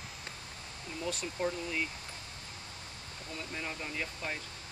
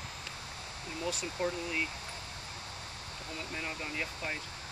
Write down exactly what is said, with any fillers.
and most importantly, Ahomet Menag on Yefbait.